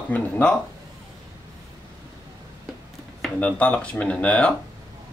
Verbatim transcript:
من هنا، انا انطلقت من هنايا